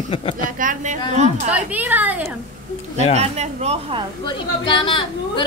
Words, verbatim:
La carne es roja. Estoy viva, la Mira. carne es roja. Gama.